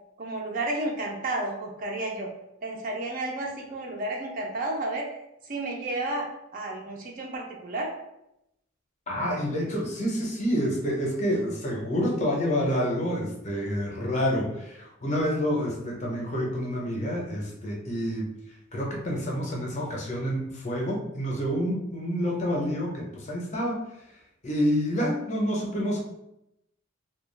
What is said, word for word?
Como Lugares Encantados, buscaría yo. Pensaría en algo así como Lugares Encantados, a ver si me lleva a algún sitio en particular. Ah, y de hecho, sí, sí, sí, este, es que seguro te va a llevar a algo, este, raro. Una vez lo, este, también jugué con una amiga, este, y creo que pensamos en esa ocasión en fuego, y nos dio un, un lote baldío que pues ahí estaba, y ya, no, no supimos